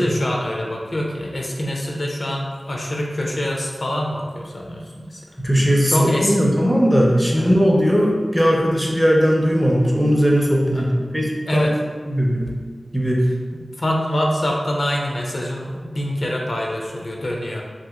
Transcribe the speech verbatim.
de şu an öyle bakıyor ki. Eski nesilde şu an aşırı köşe yazısı falan bakıyor sanıyorsun mesela. Köşe yazısı bakmıyor tamam da şimdi ne oluyor? Bir arkadaşı bir yerden duymamış. Onun üzerine sohbet Facebook'tan evet. gibi. WhatsApp'tan aynı mesajın bin kere paylaşılıyor, dönüyor.